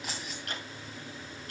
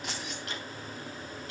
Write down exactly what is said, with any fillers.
(no speech)